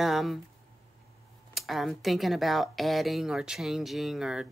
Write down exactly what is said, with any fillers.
Um, I'm thinking about adding or changing or